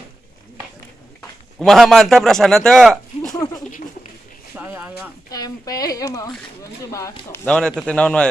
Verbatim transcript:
Kumaha mantap rasana teh. Saya aya tempe ya mah, belum teh baso. Naon eta teh naon wae?